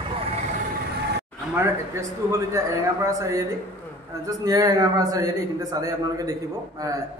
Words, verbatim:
আমাৰ এড্ৰেছটো হ'ল এতিয়া এৰেঙাপাৰা চাৰিআলি, জাষ্ট নিয়াৰ এৰেঙাপাৰা চাৰিআলি। এইখিনিতে চালে আপোনালোকে দেখিব।